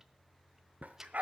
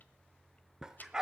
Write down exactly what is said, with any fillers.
(no speech)